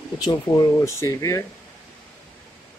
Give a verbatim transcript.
Почему фоновая серия?